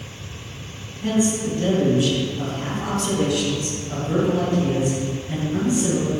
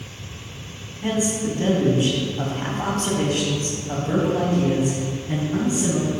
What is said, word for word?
Hence the deluge of half-observations of verbal ideas and unsimilar